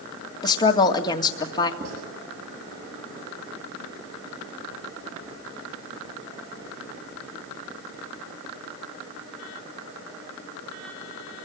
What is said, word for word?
The struggle against the fire.